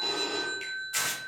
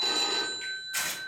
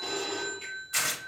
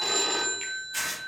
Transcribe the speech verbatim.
(no speech)